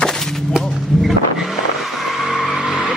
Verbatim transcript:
Whoa.